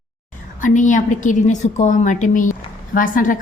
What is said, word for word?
અને અહીંયા આપણે કેરીને સુકવવા માટે મેં વાસણ